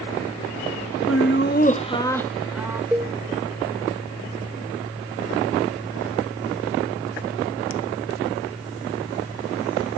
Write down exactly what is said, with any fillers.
Aduh, ah.